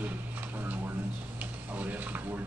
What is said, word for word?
the current ordinance, I would ask the board